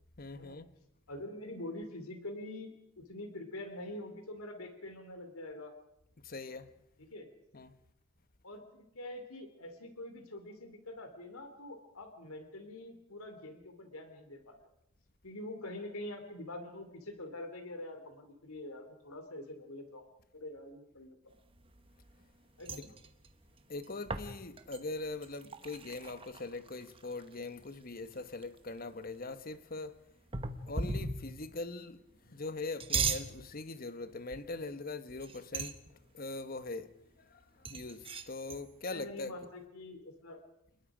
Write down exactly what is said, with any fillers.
हम्म हम्म। अगर मेरी body physically उतनी प्रिपेयर नहीं होगी तो मेरा बैक पेन होने लग जाएगा। सही है। ठीक है। हम्म। और फिर क्या है कि ऐसी कोई भी छोटी सी दिक्कत आती है ना, तो आप मेंटली पूरा गेम के ऊपर ध्यान नहीं दे पाता, क्योंकि वो कहीं ना कहीं आपके दिमाग में वो पीछे चलता रहता है कि अरे यार कमर दुख रही है यार, मैं थोड़ा सा ऐसे कर लेता हूँ, अरे यार ये कर लेता हूँ, है कि नहीं? एक और कि अगर मतलब कोई गेम आपको सेलेक्ट, कोई स्पोर्ट गेम कुछ भी ऐसा सेलेक्ट करना पड़े जहाँ सिर्फ ओनली फिजिकल जो है अपनी हेल्थ उसी की ज़रूरत है, मेंटल हेल्थ का ज़ीरो परसेंट वो है यूज़, तो क्या मैं लगता नहीं है? मानता कि ऐसा